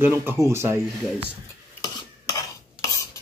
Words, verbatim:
ganun kahusay, guys.